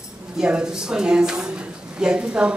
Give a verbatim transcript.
E ela desconhece. E aqui está o